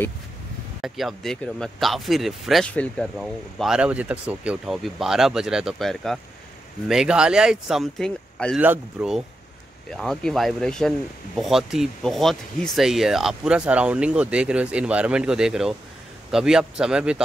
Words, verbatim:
कि आप देख रहे हो मैं काफ़ी रिफ़्रेश फील कर रहा हूँ। बारह बजे तक सो के उठाओ, अभी बारह बज रहा है दोपहर का। मेघालय इज समथिंग अलग ब्रो। यहाँ की वाइब्रेशन बहुत ही बहुत ही सही है। आप पूरा सराउंडिंग को देख रहे हो, इस इन्वायरमेंट को देख रहे हो। कभी आप समय बिता